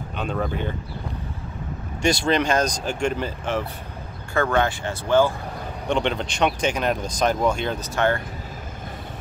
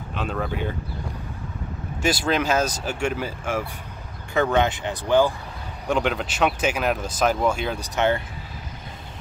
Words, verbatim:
on the rubber here. This rim has a good bit of curb rash as well. A little bit of a chunk taken out of the sidewall here of this tire.